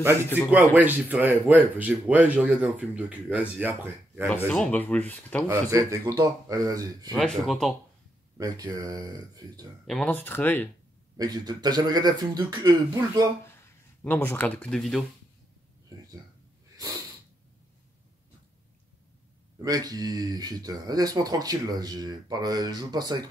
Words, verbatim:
Vas-y, tu sais quoi, ouais, j'ai fait, ouais, j'ai, ouais, j'ai regardé un film de cul. Vas-y, après. Allez, bah, c'est bon, bah, je voulais juste que t'avoues. Ah, c'est t'es content? Allez, vas-y. Ouais, je suis content. Mec, euh, putain. Et maintenant, tu te réveilles? Mec, t'as jamais regardé un film de cul, euh, boule, toi? Non, moi, je regarde que des vidéos. Putain. Le mec, il, putain, laisse-moi tranquille, là, j'ai, je veux pas ça avec